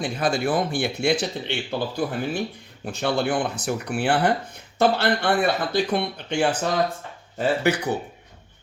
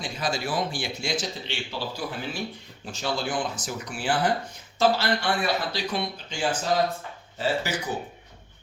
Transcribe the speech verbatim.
لهذا اليوم هي كليتشة العيد، طلبتوها مني وإن شاء الله اليوم راح نسوي لكم إياها. طبعا أنا راح أعطيكم قياسات بالكوب.